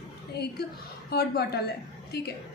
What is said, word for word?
एक hot bottle है, ठीक है।